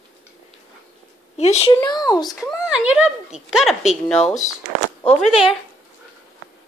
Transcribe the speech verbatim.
Use your nose. Come on, you got a big nose. Over there.